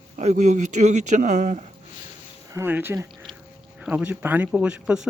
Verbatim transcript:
아이고 여기 쭉 있잖아. 어, 엘진이 아버지 많이 보고 싶었어?